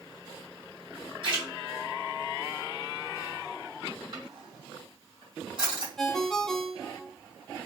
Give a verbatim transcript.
(no speech)